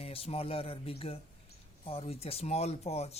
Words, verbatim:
smaller or bigger, or with a small pouch